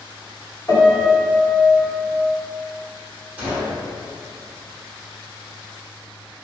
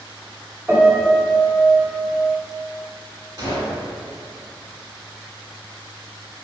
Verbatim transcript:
(no speech)